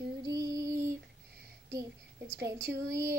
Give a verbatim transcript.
Too deep, deep. It's been two years.